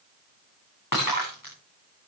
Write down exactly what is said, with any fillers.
(no speech)